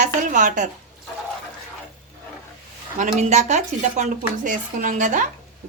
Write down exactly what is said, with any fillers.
గ్లాసుల వాటర్. మనం ఇందాక చింతపండు పులుసు వేసుకున్నాం కదా,